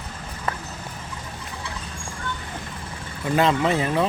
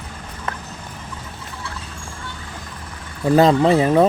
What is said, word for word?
น้ำไม่อย่างเนาะ